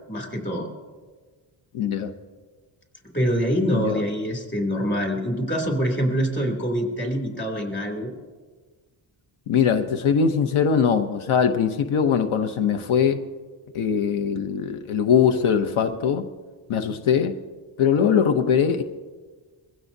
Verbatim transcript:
más que todo. Ya. Pero de ahí no, de Ya. ahí este, normal. En tu caso, por ejemplo, esto del COVID, ¿te ha limitado en algo? Mira, te soy bien sincero, no. O sea, al principio, bueno, cuando se me fue eh, el, el gusto, el olfato, me asusté, pero luego lo recuperé